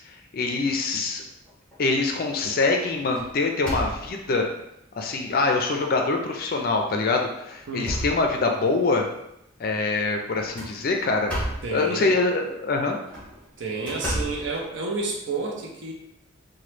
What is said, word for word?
eles, eles conseguem manter, ter uma vida, assim, ah, eu sou jogador profissional, tá ligado? Hum. Eles têm uma vida boa, é, por assim dizer, cara. Tem. Eu não sei, aham. Uhum. Tem, assim, é, é um esporte que